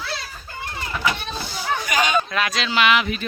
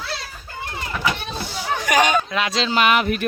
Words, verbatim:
রাজের মা ভিডিও